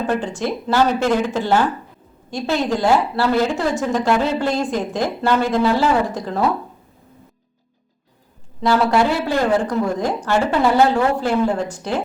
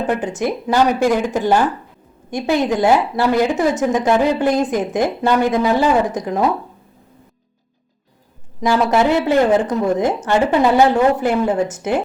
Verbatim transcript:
பட்டுருச்சு. நாம் இப்போ இதை எடுத்துடலாம். இப்போ இதில் நாம் எடுத்து வச்சிருந்த கருவேப்பிலையும் சேர்த்து நாம் இதை நல்லா வறுத்துக்கணும். நாம் கருவேப்பிலையை வறுக்கும்போது அடுப்பை நல்லா லோ ஃப்ளேமில் வச்சுட்டு